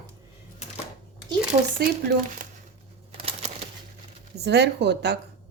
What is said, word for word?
І посиплю зверху отак